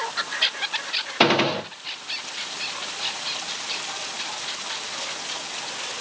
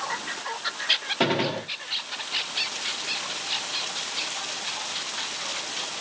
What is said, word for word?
(no speech)